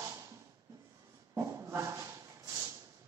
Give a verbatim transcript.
वाह।